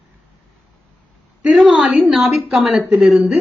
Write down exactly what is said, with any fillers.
திருமாலின் நாபிக் கமலத்திலிருந்து